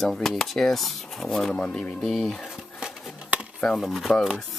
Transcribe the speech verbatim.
on V H S. I wanted them on D V D. Found them both.